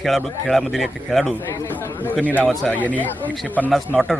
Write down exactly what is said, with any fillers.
खेळाडू खेळामधील एक खेळाडू कुलकर्णी नावाचा यांनी एकशे पन्नास नॉट